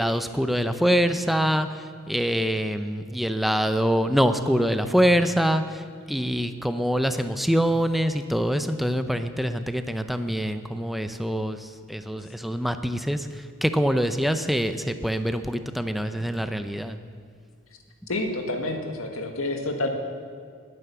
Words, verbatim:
lado oscuro de la fuerza eh, y el lado no oscuro de la fuerza y como las emociones y todo eso. Entonces me parece interesante que tenga también como esos, esos, esos matices que, como lo decías, se, se pueden ver un poquito también a veces en la realidad. Sí, totalmente. O sea, creo que es total